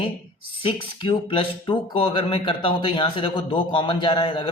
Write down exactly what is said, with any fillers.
six cube plus two को अगर मैं करता हूं तो यहां से देखो दो कॉमन जा रहा है, अगर